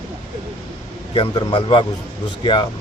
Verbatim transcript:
के अंदर मलबा घुस घुस गया।